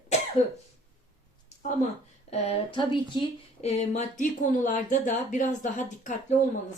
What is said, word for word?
Ama e, tabii ki e, maddi konularda da biraz daha dikkatli olmanız